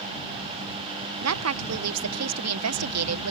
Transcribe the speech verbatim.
That practically leaves the case to be investigated.